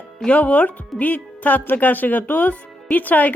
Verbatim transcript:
yoğurt, bir tatlı kaşığı tuz, bir çay